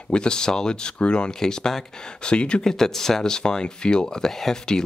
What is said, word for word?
with a solid screwed-on case back, so you do get that satisfying feel of a hefty